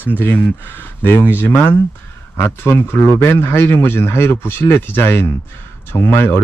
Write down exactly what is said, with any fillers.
말씀드린 내용이지만 아트원 글로벤 하이리무진 하이루프 실내 디자인 정말 어렵